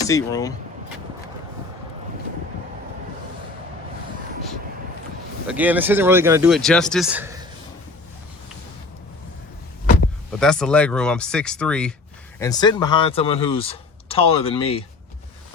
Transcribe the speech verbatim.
seat room. Again, this isn't really going to do it justice, but that's the leg room. I'm six three, and sitting behind someone who's taller than me,